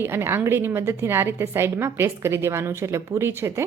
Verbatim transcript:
અને આંગળીની મદદથી આ રીતે સાઈડમાં પ્રેસ કરી દેવાનું છે એટલે પૂરી છે તે